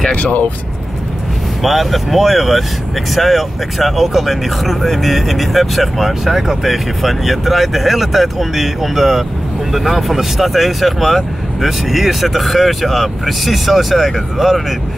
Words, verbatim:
Kijk zijn hoofd. Maar het mooie was, ik zei, al, ik zei ook al in die, groep, in, die, in die app zeg maar, zei ik al tegen je van, je draait de hele tijd om, die, om, de, om de naam van de stad heen zeg maar. Dus hier zit een geurtje aan. Precies zo zei ik het, waarom niet?